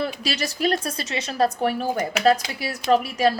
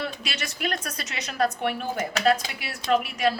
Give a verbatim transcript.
they just feel it's a situation that's going nowhere, but that's because probably they're